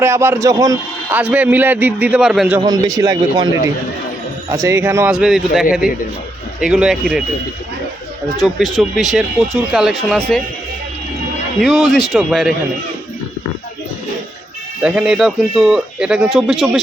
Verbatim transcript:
আবার যখন আসবে মিলাই দিতে পারবেন যখন বেশি লাগবে কোয়ান্টিটি। আচ্ছা এখানেও আসবে, একটু দেখাই দিই, এগুলো একই রেটে। আচ্ছা চব্বিশ চব্বিশের প্রচুর কালেকশন আছে, হিউজ স্টক ভাইয়ের এখানে। দেখেন এটাও কিন্তু, এটা কিন্তু চব্বিশ চব্বিশ